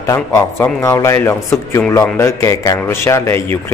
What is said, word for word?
ตั้งออกซ้อมเงาไล่หลงสุกจุงหลงเนื้อแก่กลางรสชาติเลยอยู่